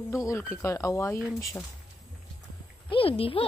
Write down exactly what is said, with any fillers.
Duol kay kaawayon siya. Ayaw diha.